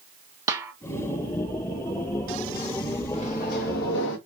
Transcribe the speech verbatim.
(no speech)